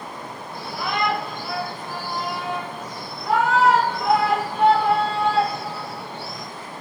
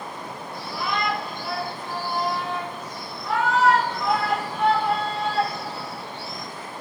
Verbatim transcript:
(no speech)